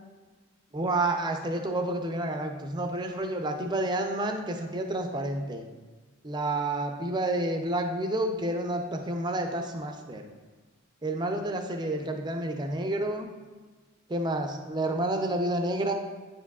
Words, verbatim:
Guau, estaría todo guapo que tuviera Galactus. No, pero es rollo, la tipa de Ant-Man que se hacía transparente. La piba de Black Widow que era una adaptación mala de Taskmaster. El malo de la serie del Capitán América Negro. ¿Qué más? La hermana de la Viuda Negra.